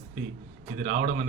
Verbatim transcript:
ఇది రావడం